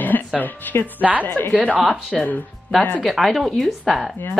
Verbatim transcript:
So she gets to that's stay. A good option. That's yeah. a good, I don't use that. Yeah.